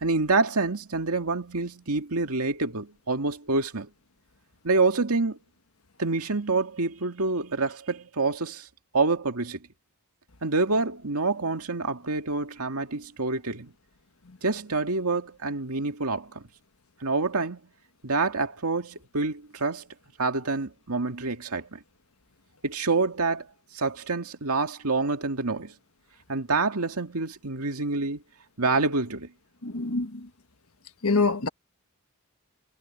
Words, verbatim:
And in that sense, Chandrayaan one feels deeply relatable, almost personal. And I also think the mission taught people to respect process over publicity. And there were no constant update or dramatic storytelling, just study work and meaningful outcomes. And over time, that approach built trust rather than momentary excitement. It showed that substance lasts longer than the noise. And that lesson feels increasingly valuable today. You know,